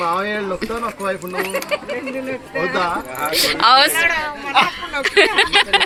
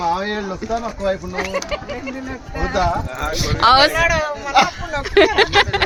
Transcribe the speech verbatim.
అవసరం